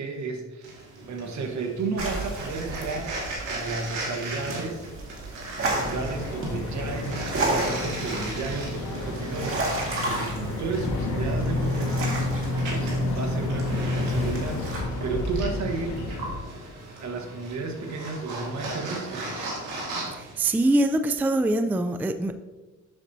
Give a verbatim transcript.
Es, bueno, Cefe, tú no vas a poder entrar a las localidades, ciudades donde ya hay donde ya hay tú eres subsidiada de va a ser una responsabilidad, pero tú vas a ir a las comunidades pequeñas donde no hay servicios. Sí, es lo que he estado viendo. Eh,